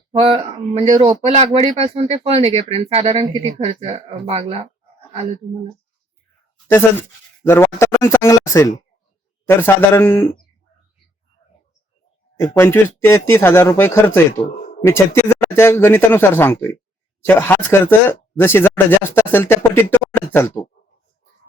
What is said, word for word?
फळ म्हणजे रोपं लागवडीपासून ते फळ निघेपर्यंत साधारण किती खर्च अ, बागला आलं तुम्हाला? तसं जर वातावरण चांगलं असेल तर साधारण एक पंचवीस ते तीस हजार रुपये खर्च येतो. मी छत्तीस झाडाच्या गणितानुसार सांगतोय. छ- हाच खर्च जशी झाडं जास्त असेल त्या पटीत तो वाढत चालतो.